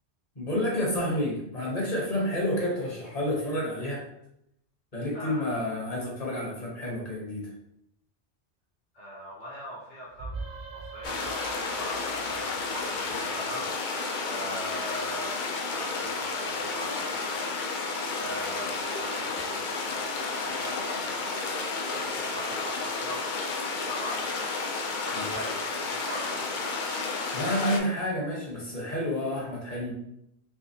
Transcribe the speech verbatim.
بقول لك يا صاحبي، ما عندكش افلام حلوه كده ترشحها لي اتفرج عليها؟ بقالي كتير ما عايز اتفرج على افلام حلوه كده جديده. أه والله هو في افلام مصريه بصراحه كويسه. أه عندك مثلا فيلم عسل اسود. أه يعني الفيلم ده اصلا بيتكلم عن اه عائله بتهرب من السجن. لا، اي حاجه ماشي، بس حلوه احمد حلمي.